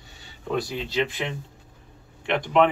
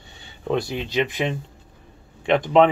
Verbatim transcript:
It was the Egyptian. Got the bunny.